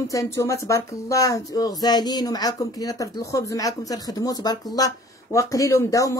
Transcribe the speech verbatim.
حتى نتوما تبارك الله غزالين، ومعاكم كلينا طرد الخبز، ومعاكم تنخدموا تبارك الله، وقليل ومداوم